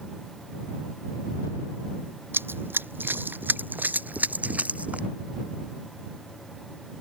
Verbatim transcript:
(no speech)